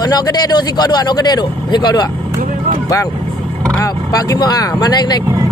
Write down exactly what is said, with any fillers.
Nak gede dua, si kau dua, nak gede dua, si kau dua. Bang, ah, Pak Kimo ah, mana naik naik.